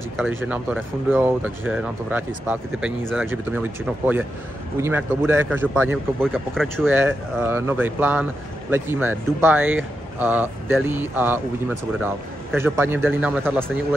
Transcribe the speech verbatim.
Říkali, že nám to refundujou, takže nám to vrátí zpátky ty peníze, takže by to mělo být všechno v pohodě. Uvidíme, jak to bude, každopádně Cowboyka pokračuje, uh, nový plán, letíme Dubaj, uh, Delhi a uvidíme, co bude dál. Každopádně v Delhi nám letadla stejně